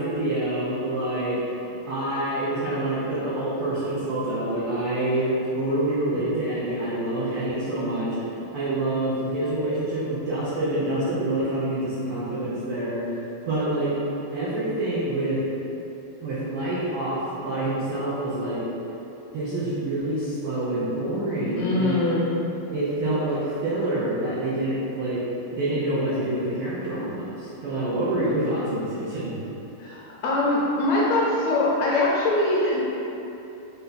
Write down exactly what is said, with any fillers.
video of like I it was kind of like the, the all personal photo. Like I totally related to Eddie. I love Eddie so much. I love his relationship with Dustin and Dustin really coming into some confidence there. But like everything with with life off by himself was like this is really slow and boring. Like Mm. it felt like filler that they didn't like they didn't know what to do with the character almost. Hello, what were your thoughts on the season? Um, my thoughts, so I actually